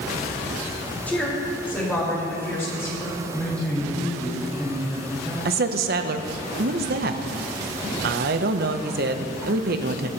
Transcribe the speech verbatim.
Cheer, said Robert in a fierce whisper. I said to Sadler, "What is that?" "I don't know," he said, and we paid no attention.